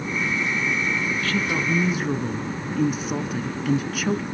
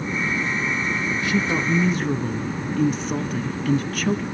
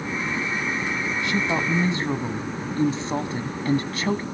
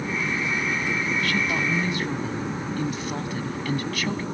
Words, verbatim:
She felt miserable, insulted, and choking.